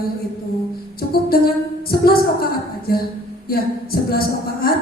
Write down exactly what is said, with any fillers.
itu cukup dengan sebelas rakaat aja ya, sebelas rakaat